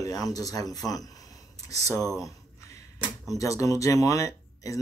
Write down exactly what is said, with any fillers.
I'm just having fun. So I'm just gonna jam on it.